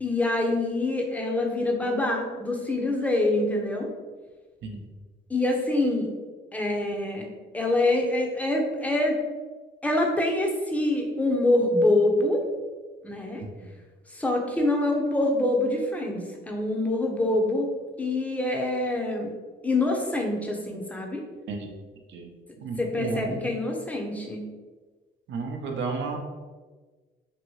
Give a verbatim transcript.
E aí ela vira babá dos filhos dele, entendeu? Sim. E assim, é, ela é, é, é- é- ela tem esse humor bobo, né? Uhum. Só que não é o humor bobo de Friends, é um humor bobo e é inocente, assim, sabe? Entendi, entendi. Hum, Você percebe que é inocente. hum, vou dar uma